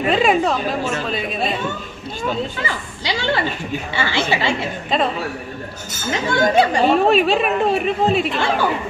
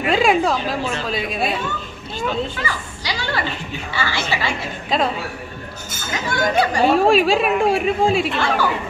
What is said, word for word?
ഇവർ രണ്ടും അമ്മയും മോളും പോലെ ഇരിക്കുന്നത് കേട്ടോ. അയ്യോ ഇവർ രണ്ടും ഒരുപോലെ ഇരിക്കുന്നു.